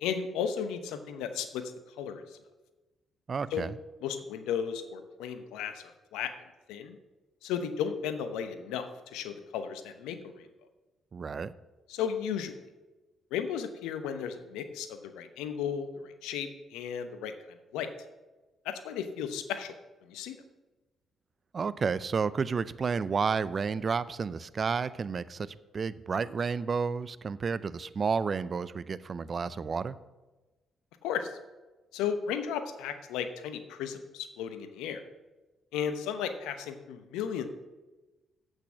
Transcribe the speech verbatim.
And you also need something that splits the colors enough. Okay. So most windows or plain glass are flat and thin, so they don't bend the light enough to show the colors that make a rainbow. Right. So usually, rainbows appear when there's a mix of the right angle, the right shape, and the right kind of light. That's why they feel special when you see them. Okay, so could you explain why raindrops in the sky can make such big, bright rainbows compared to the small rainbows we get from a glass of water? Of course. So raindrops act like tiny prisms floating in the air, and sunlight passing through millions